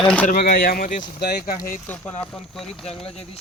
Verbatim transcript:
त्यानंतर बघा यामध्ये सुद्धा एक आहे, तो पण आपण त्वरित जंगलाच्या दिशेने